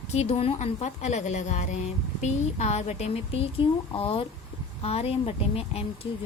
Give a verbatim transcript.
कि दोनों अनुपात अलग अलग आ रहे हैं, पी आर बटे में पी क्यू और आर एम बटे में एम क्यू